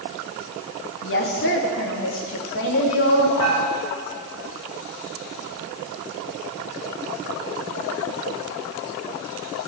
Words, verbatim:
Yes, sir, the Colonel has just played as you all thought.